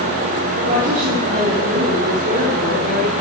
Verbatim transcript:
Partition code three is zero for area